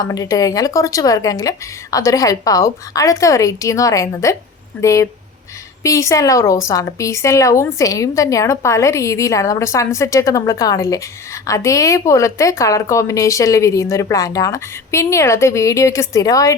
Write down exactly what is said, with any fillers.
Comment ഇട്ട് കഴിഞ്ഞാൽ കുറച്ച് പേർക്കെങ്കിലും അതൊരു ഹെൽപ്പാവും. അടുത്ത വെറൈറ്റി എന്ന് പറയുന്നത് ദേ piece and love റോസാണ്. Piece and ലവും same തന്നെയാണ്, പല രീതിയിലാണ്. നമ്മുടെ സൺസെറ്റൊക്കെ നമ്മൾ കാണില്ലേ, അതേപോലത്തെ കളർ കോമ്പിനേഷനിൽ വിരിയുന്നൊരു പ്ലാന്റാണ്. പിന്നെയുള്ളത് വീഡിയോയ്ക്ക് സ്ഥിരമായിട്ട്